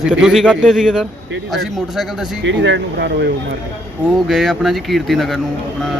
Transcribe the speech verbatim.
ਤੇ ਤੁਸੀਂ ਕਰਦੇ ਸੀਗੇ ਸਰ? ਅਸੀਂ ਮੋਟਰਸਾਈਕਲ ਤੇ ਸੀ। ਕਿਹੜੀ ਸਾਈਡ ਨੂੰ ਫਰਾਰ ਹੋਏ ਹੋ ਮਾਰ ਕੇ? ਉਹ ਗਏ ਆਪਣਾ ਜੀ ਕੀਰਤੀ ਨਗਰ ਨੂੰ, ਆਪਣਾ